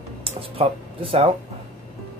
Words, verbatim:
Let's pop this out.